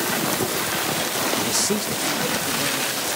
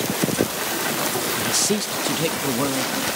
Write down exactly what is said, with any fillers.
It ceased to predict the word